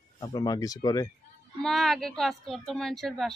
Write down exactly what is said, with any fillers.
আপনার মা কিছু করে? মা আগে কাজ করতো মানুষের বাসা।